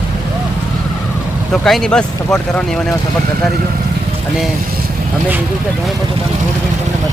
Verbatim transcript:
તો કાંઈ નહીં, બસ સપોર્ટ કરવાની, એવા એવા સપોર્ટ કરતા રહીજો. અને અમે લીધું છે ઘણું બધું કામ, થોડું તમને